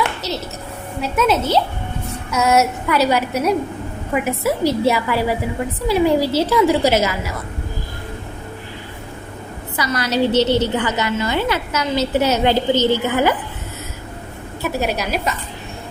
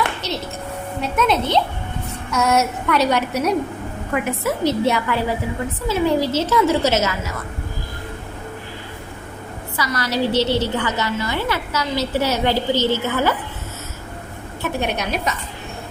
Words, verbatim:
ඉරිටික. මෙතනදී පරිවර්තන කොටස විද්‍යා පරිවර්තන කොටස මෙන්න මේ විදිහට අඳුරු කර ගන්නවා. සමාන විදිහට ඉරි ගහ ගන්න ඕනේ. නැත්නම් මෙතන වැඩිපුර ඉරි ගහලා කැත කර ගන්න එපා.